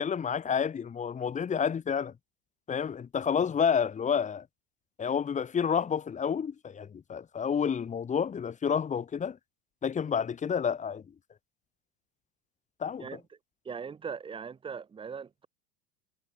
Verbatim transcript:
اتكلم معاك عادي، المو- المواضيع دي عادي فعلا. فاهم انت؟ خلاص بقى اللي هو يعني هو بيبقى فيه الرهبة في الأول، فيعني ف- في أول الموضوع بيبقى فيه رهبة وكده، لكن بعد كده لا عادي. تعود يعني بقى. انت يعني انت يعني انت بعيدا